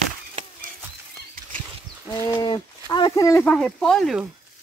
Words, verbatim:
É... Ah, vai querer levar repolho?